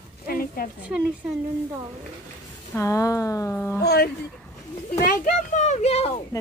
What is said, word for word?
हाँ मैं क्या हो गया?